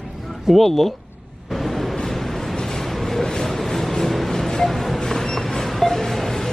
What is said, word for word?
والله